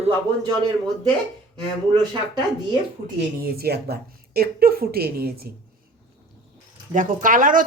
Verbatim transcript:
লবণ জলের মধ্যে মূলো শাকটা দিয়ে ফুটিয়ে নিয়েছি, একবার একটু ফুটিয়ে নিয়েছি। দেখো কালারও